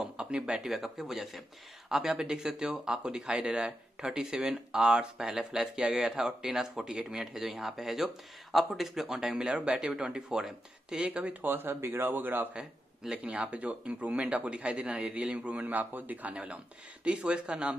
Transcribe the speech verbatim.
अपनी battery backup की वजह से। आप यहाँ पे देख सकते हो, आपको दिखाई दे रहा है सैंतीस आवर्स पहले फ्लैश किया गया था और टेन आवर्स अड़तालीस मिनट है जो यहाँ पे है, जो आपको डिस्प्ले ऑन टाइम मिला है और बैटरी भी चौबीस है। तो ये कभी थोड़ा सा बिगड़ा हुआ ग्राफ है, लेकिन यहाँ पे जो इंप्रूवमेंट आपको दिखाई दे रहा है, रियल इंप्रूवमेंट मैं आपको दिखाने वाला हूँ। तो इस ओएस का नाम